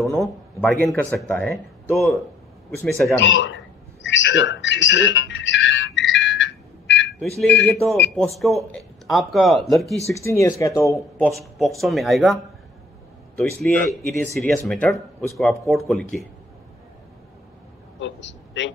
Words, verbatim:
दोनों बार्गेन कर सकता है तो उसमें सजा नहीं। तो इसलिए तो इसलिए ये तो पॉस्को, आपका लड़की सोलह इयर्स का है तो पॉक्सो में आएगा। तो इसलिए इट इज सीरियस मैटर, उसको आप कोर्ट को लिखिए।